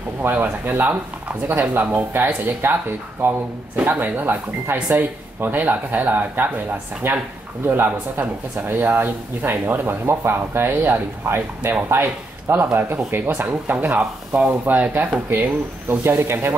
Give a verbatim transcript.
cũng không phải là sạc nhanh lắm. Mình sẽ có thêm là một cái sợi dây cáp, thì con sợi cáp này nó là chuẩn Type C, còn thấy là có thể là cáp này là sạc nhanh, cũng như là mình sẽ thêm một cái sợi uh, như thế này nữa để mà móc vào cái uh, điện thoại đeo vào tay. Đó là về cái phụ kiện có sẵn trong cái hộp. Còn về cái phụ kiện đồ chơi đi kèm theo